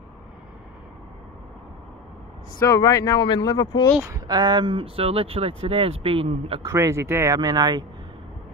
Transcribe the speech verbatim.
So right now I'm in Liverpool. Um, so literally today has been a crazy day. I mean, I